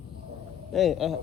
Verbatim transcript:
Hey, uh,